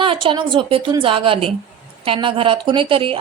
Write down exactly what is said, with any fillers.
अचानक झोपेतून जाग आली. त्यांना घरात कुणीतरी